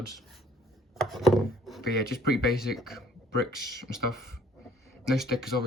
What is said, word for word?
But yeah, just pretty basic bricks and stuff. No stickers, obviously.